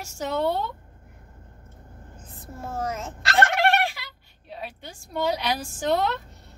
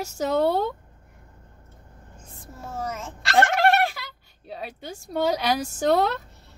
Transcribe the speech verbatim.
So small. You are too small and so